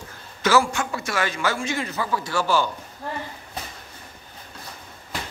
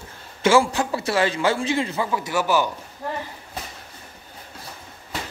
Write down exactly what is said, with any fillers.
들어가면 팍팍 들어가야지. 많이 움직이면 팍팍 들어가봐. 네.